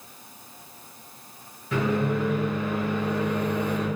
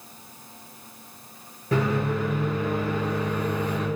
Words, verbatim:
(no speech)